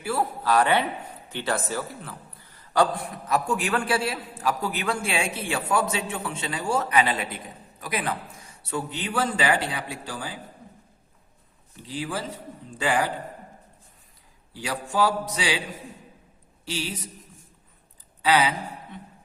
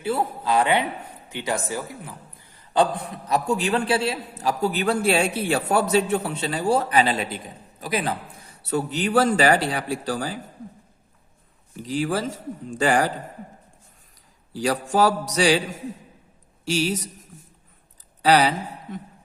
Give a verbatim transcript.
To are and theta से। Okay now अब आपको गिवन क्या दिया है, आपको गिवन दिया है कि एफ ऑफ जेड जो फंक्शन है वो एनालिटिक है। Okay now so given that, यहां पे लिखता हूं मैं, given that F of Z is an